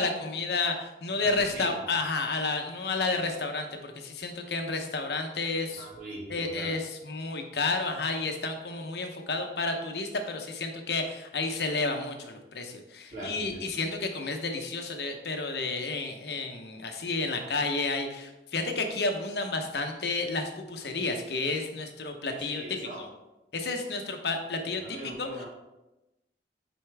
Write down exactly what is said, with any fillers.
la comida, no de resta ajá, a la, no a la de restaurante, porque sí siento que en restaurante es, es, es muy caro, ajá, y están como muy enfocados para turistas, pero sí siento que ahí se elevan mucho los precios. Claro. Y, y siento que comes delicioso, de, pero de en, en, así en la calle hay... Fíjate que aquí abundan bastante las pupuserías, que es nuestro platillo típico. Ese es nuestro platillo típico.